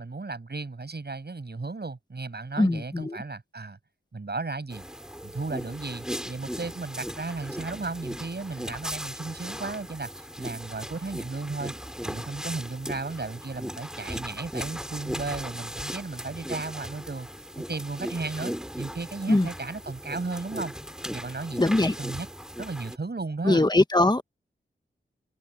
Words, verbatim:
Mình muốn làm riêng mà phải suy ra rất là nhiều hướng luôn. Nghe bạn nói Ừm, vậy á, có ừm. phải là, à, mình bỏ ra cái gì, mình thu lại được cái gì, vậy mục tiêu của mình đặt ra là sao, đúng hông? Nhiều khi á mình làm ở đây mình sung sướng quá, chỉ là làm rồi cuối tháng nhận lương thôi, mình không có hình dung ra vấn đề bên kia là mình phải chạy nhảy, phải xuyên đê, rồi mình cảm giác là mình phải đi ra ngoài môi trường để tìm nguồn khách hàng nữa, nhiều khi cái giá Ừm. phải trả nó còn cao hơn, đúng hông? Nghe bạn nói vậy Đúng mình vậy. phải cân nhắc rất là nhiều thứ luôn đó. Nhiều yếu tố.